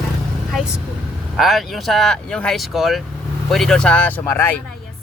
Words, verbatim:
High school. Ah, yung sa yung high school, pwede doon sa Sumaray. Sumaray, yes.